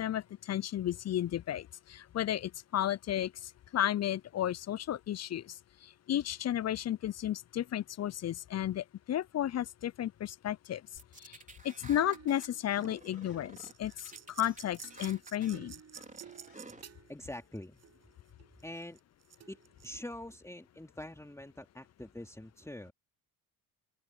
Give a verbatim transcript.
Some of the tension we see in debates, whether it's politics, climate, or social issues. Each generation consumes different sources and therefore has different perspectives. It's not necessarily ignorance, it's context and framing. Exactly. And it shows in environmental activism too.